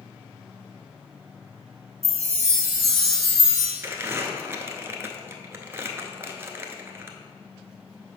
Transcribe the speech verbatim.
(no speech)